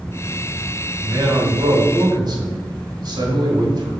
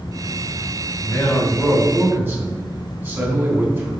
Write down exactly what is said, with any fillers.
Man on the road, Wilkinson suddenly went through.